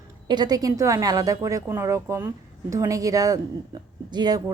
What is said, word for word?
এটাতে কিন্তু আমি আলাদা করে কোনো রকম ধনে জিরা জিরা গুঁড়া